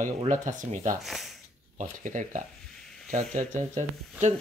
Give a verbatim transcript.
올라탔습니다. 어떻게 될까? 짜자자자짠.